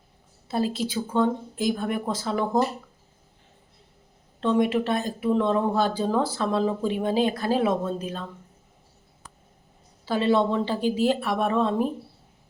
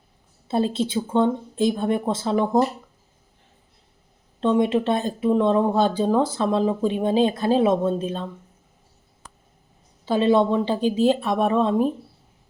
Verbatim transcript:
তাহলে কিছুক্ষণ এইভাবে কষানো হোক। টমেটোটা একটু নরম হওয়ার জন্য সামান্য পরিমাণে এখানে লবণ দিলাম। তাহলে লবণটাকে দিয়ে আবারও আমি